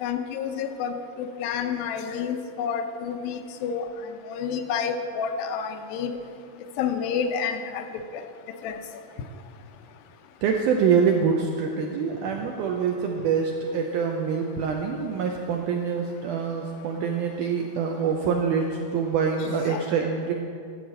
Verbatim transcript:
conclusive for, to plan my meals for two weeks, so I'm only buy what I need. It's a made and a dif- difference. That's a really good strategy. I'm not always the best at uh, meal planning. My spontaneous uh, spontaneity uh, often leads to buying uh, extra ingredient.